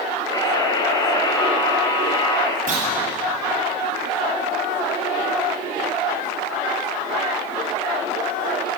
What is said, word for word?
(no speech)